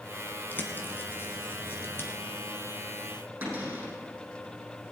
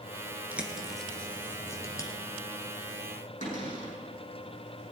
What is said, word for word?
(no speech)